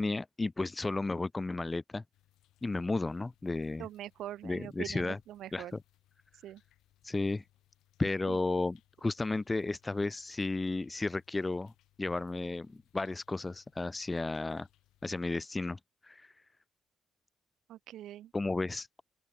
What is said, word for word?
y pues solo me voy con mi maleta y me mudo, ¿no? De, Lo mejor, en mi de, de opinión, ciudad, es lo mejor. claro. Sí. Sí, pero justamente esta vez sí, sí requiero llevarme varias cosas hacia, hacia mi destino. Ok. ¿Cómo ves?